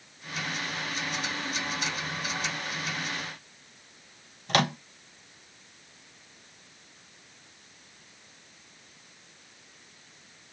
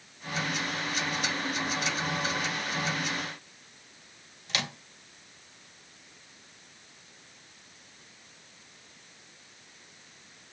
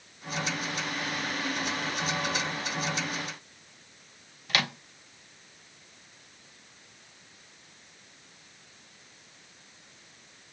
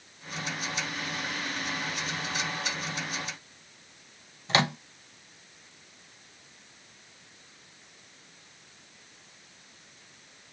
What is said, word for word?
(no speech)